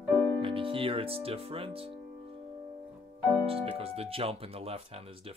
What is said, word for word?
Maybe here it's different, just because the jump in the left hand is different.